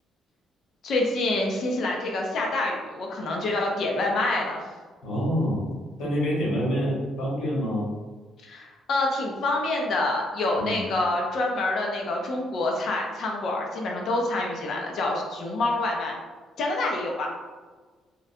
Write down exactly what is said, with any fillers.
最近新西兰这个下大雨，我可能就要点外卖了。哦，在那边点外卖方便吗？呃，挺方便的，有那嗯，个专门儿的那个中国菜餐馆儿，基本上都参与进来了，叫熊猫外卖。加拿大也有吧？